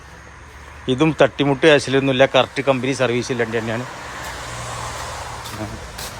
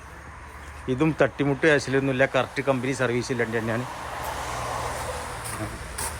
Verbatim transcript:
ഇതും തട്ടിമുട്ട് ആശലൊന്നുമില്ല, correct company സർവീസിൽ തന്നെയാണ്.